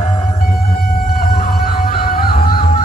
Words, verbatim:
(no speech)